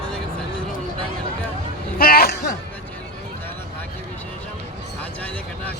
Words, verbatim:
చాలా భాగ్య విశేషం ఆచార్య కటాక్ష